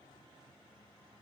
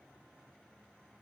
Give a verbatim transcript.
(no speech)